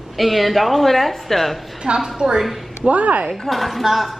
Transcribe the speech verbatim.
and all of that stuff. Count to three. Why? Because it's not